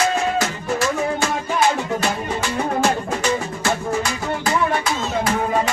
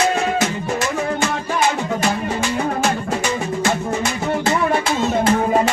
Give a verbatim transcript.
(no speech)